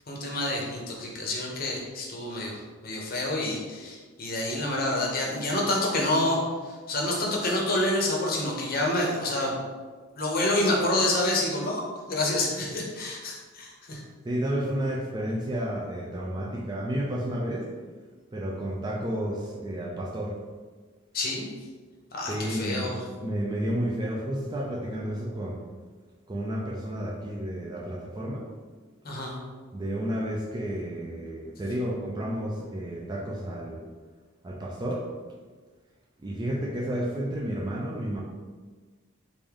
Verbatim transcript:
un tema de intoxicación que estuvo medio, medio feo y, y de ahí la mera verdad, ya, ya no tanto que no, o sea, no es tanto que no tolere el sabor, sino que ya me, o sea, lo huelo y me acuerdo de esa vez y digo, no, gracias. Sí, tal vez fue una experiencia eh, traumática. A mí me pasó una vez, pero con tacos eh, al pastor. Sí, ah, qué Sí, feo. me, me dio muy feo. Justo estaba platicando eso con, con una persona de aquí de la plataforma, Ajá, de una vez que, te digo, compramos eh, tacos al, al pastor. Y fíjate que esa vez fue entre mi hermano y mi, ma-